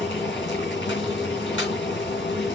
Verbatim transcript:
(no speech)